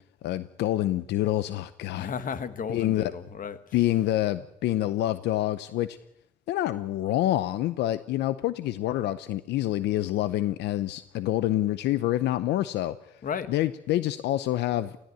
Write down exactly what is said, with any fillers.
uh, golden doodles. Oh God, golden being the, doodle, right? Being the being the love dogs, which they're not wrong, but you know, Portuguese water dogs can easily be as loving as a golden retriever, if not more so. Right. They they just also have